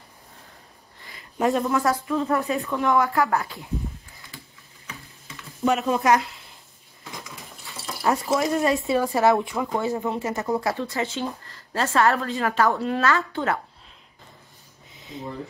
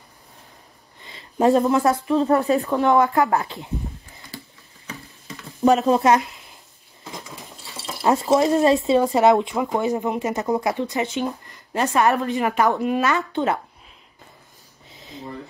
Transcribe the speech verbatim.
Mas eu vou mostrar tudo pra vocês quando eu acabar aqui. Bora colocar as coisas. A estrela será a última coisa. Vamos tentar colocar tudo certinho nessa árvore de Natal natural.